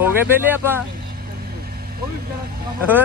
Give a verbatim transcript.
ਹੋ ਗਏ ਪਹਿਲੇ ਆਪਾਂ